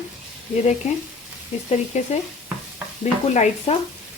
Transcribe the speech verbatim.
ये देखें इस तरीके से बिल्कुल लाइट सा